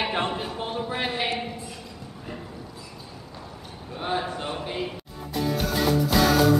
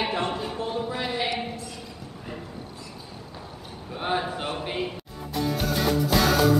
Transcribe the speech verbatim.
Don't just pull the brake. Good, Sophie.